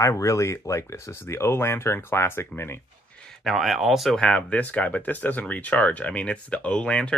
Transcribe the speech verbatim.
I really like this. This is the O-Lantern Classic Mini. Now, I also have this guy, but this doesn't recharge. I mean, it's the O-Lantern.